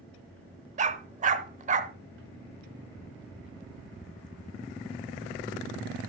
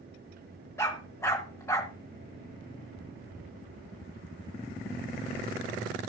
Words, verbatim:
(no speech)